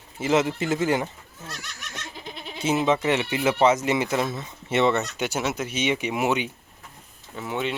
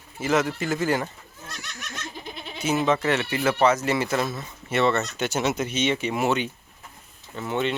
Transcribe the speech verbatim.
हिला पिल्लं पिले ना, तीन बकऱ्याला पिल्लं पाजले मित्रांनो. हे बघा, त्याच्यानंतर ही एक आहे मोरी. मोरी